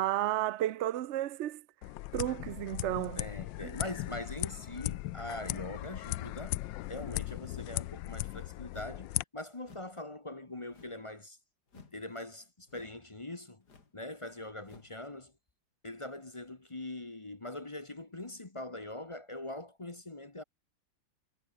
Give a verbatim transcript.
Ah, tem todos esses truques, então. Tem, tem. Mas, mas em si, a yoga ajuda realmente a você ganhar um pouco mais de flexibilidade. Mas como eu estava falando com um amigo meu que ele é mais, ele é mais experiente nisso, né? Faz yoga há vinte anos. Ele estava dizendo que... Mas o objetivo principal da yoga é o autoconhecimento e a